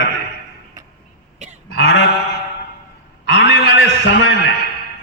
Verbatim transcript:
भारत आने वाले समय में